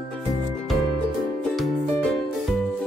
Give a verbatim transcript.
(no speech)